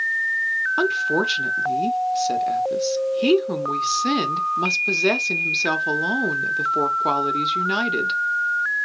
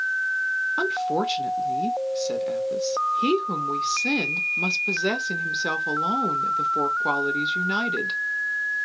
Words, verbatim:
"Unfortunately," said Athos, "he whom we send must possess in himself alone the four qualities united."